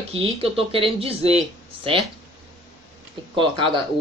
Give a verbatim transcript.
aqui que eu estou querendo dizer, certo? Tem que colocar o